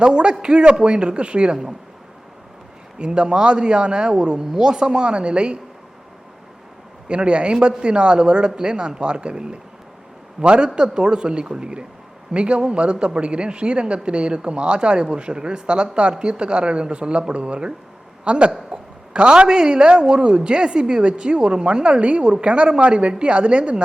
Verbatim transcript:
அதை விட கீழே போயின்னு இருக்கு ஸ்ரீரங்கம். இந்த மாதிரியான ஒரு மோசமான நிலை என்னுடைய ஐம்பத்தி நாலு வருடத்திலே நான் பார்க்கவில்லை. வருத்தத்தோடு சொல்லிக் கொள்கிறேன், மிகவும் வருத்தப்படுகிறேன். ஸ்ரீரங்கத்திலே இருக்கும் ஆச்சாரிய புருஷர்கள், ஸ்தலத்தார், தீர்த்தக்காரர்கள் என்று சொல்லப்படுபவர்கள் அந்த காவேரியில் ஒரு ஜேசிபி வச்சு ஒரு மண்ணள்ளி ஒரு கிணறு மாதிரி வெட்டி அதுலேருந்து